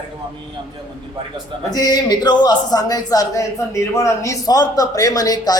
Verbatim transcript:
आम्ही आमच्या मंदिर बारीक असताना म्हणजे मित्र हो असं सांगायचं अर्थ यांचं निर्मळ आणि निस्वार्थ प्रेम आणि कार्य